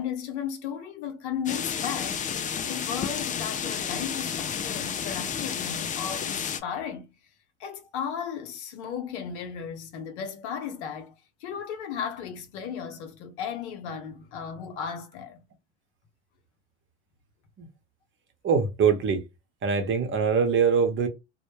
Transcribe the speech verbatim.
An Instagram story will convince that the world that your life is productive or inspiring. It's all smoke and mirrors, and the best part is that you don't even have to explain yourself to anyone uh, who asks there. Oh, totally. And I think another layer of the